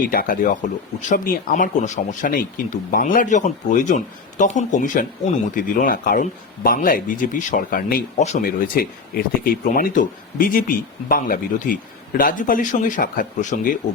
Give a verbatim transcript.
এই টাকা দেওয়া হলো। উৎসব নিয়ে আমার কোনো সমস্যা নেই, কিন্তু বাংলার যখন প্রয়োজন তখন কমিশন অনুমতি দিল না, কারণ বাংলায় বিজেপি সরকার নেই, অসমে রয়েছে। এর থেকেই প্রমাণিত বিজেপি বাংলা বিরোধী। রাজ্যপালের সঙ্গে সাক্ষাৎ প্রসঙ্গে